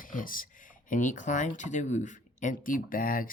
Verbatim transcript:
piss, and he climbed to the roof, empty bags